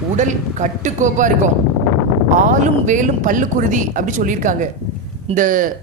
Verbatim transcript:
உடல் கட்டுக்கோப்பாக இருக்கும். ஆளும் வேலும் பல்லு குருதி அப்படி சொல்லியிருக்காங்க. இந்த